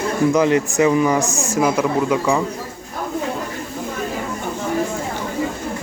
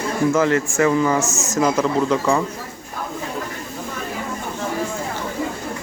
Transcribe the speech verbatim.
Далі це у нас сенатор Бурдака.